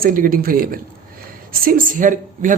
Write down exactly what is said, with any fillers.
integrating variable. Since here we have